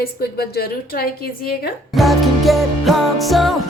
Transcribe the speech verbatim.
इसको एक बार जरूर ट्राई कीजिएगा।